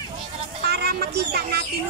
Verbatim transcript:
para makita natin